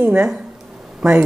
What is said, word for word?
né? Mas